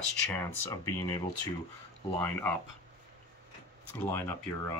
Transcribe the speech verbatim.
chance of being able to line up line up your uh,